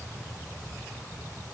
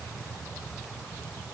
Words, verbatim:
(no speech)